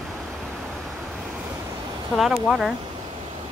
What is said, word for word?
It's a lot of water.